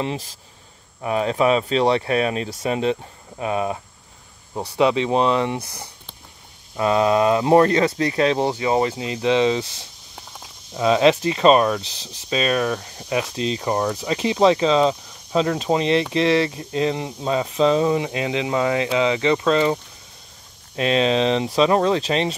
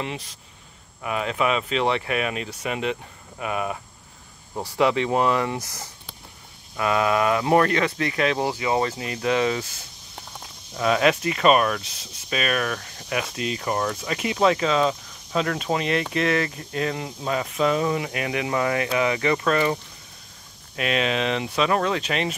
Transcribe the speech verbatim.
Uh, if I feel like, hey, I need to send it, uh, little stubby ones. Uh, more U S B cables, you always need those. Uh, S D cards, spare S D cards. I keep like a one hundred twenty-eight gig in my phone and in my uh, GoPro, and so I don't really change